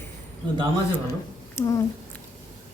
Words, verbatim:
দাম আছে ভালো। হুম